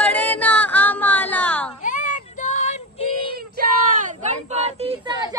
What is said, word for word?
ना आम्हाला एक दोन तीन चार गणपतीचा